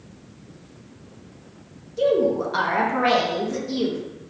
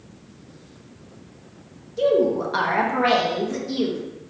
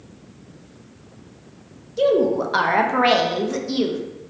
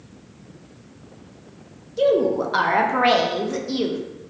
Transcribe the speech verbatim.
You are a brave youth.